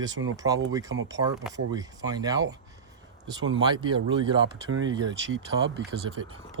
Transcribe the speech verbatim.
This one will probably come apart before we find out. This one might be a really good opportunity to get a cheap tub, because if it